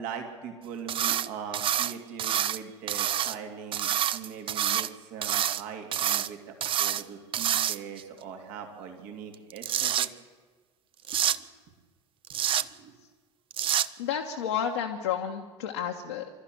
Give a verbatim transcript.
like people who are creative with their styling, maybe mix uh, high end with the affordable pieces or have a unique aesthetic. That's what I'm drawn to as well.